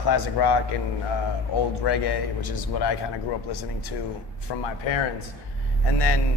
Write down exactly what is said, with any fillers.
classic rock and uh, old reggae, which is what I kind of grew up listening to from my parents. And then